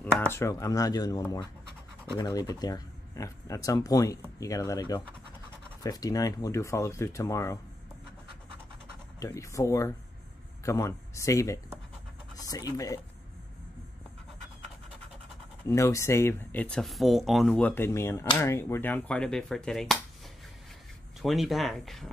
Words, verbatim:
Last row. I'm not doing one more. We're going to leave it there. At some point, you got to let it go. fifty-nine. We'll do follow through tomorrow. thirty-four. Come on. Save it. Save it. No save. It's a full-on whooping, man. Alright, we're down quite a bit for today. twenty back.